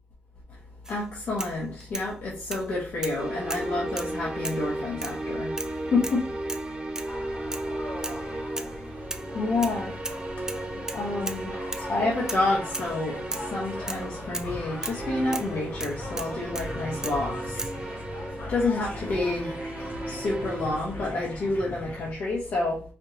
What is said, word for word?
Excellent. Yep, it's so good for you. And I love those happy endorphins after. Yeah. Um, I have a dog, so sometimes for me, just being out in nature, so I'll do like nice walks. It doesn't have to be super long, but I do live in the country, so